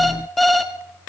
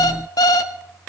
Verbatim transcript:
(no speech)